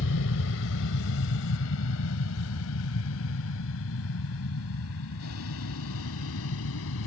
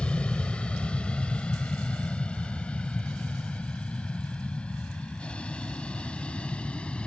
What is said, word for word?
(no speech)